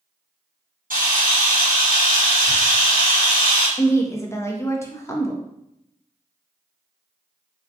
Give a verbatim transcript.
Indeed, Isabella, you are too humble.